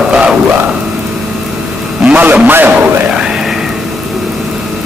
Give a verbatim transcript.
हुआ मलमय हो गया है।